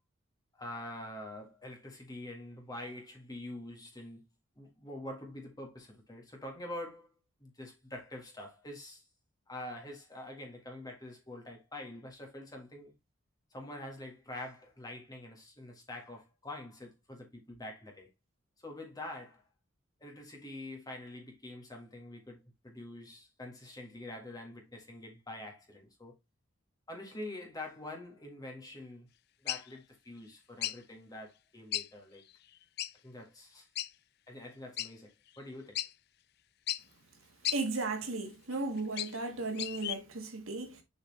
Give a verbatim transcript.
uh, electricity and why it should be used and w- what would be the purpose of it, right? So talking about this productive stuff, his uh, his uh, again, like, coming back to this voltaic pile, you must have felt something. Someone has like trapped lightning in a, s- in a stack of coins for the people back in the day. So with that, electricity finally became something we could produce consistently rather than witnessing it by accident. So honestly, that one invention that lit the fuse for everything that came later, like, I think that's I think I think that's amazing. What do you think? Exactly. No, Volta turning electricity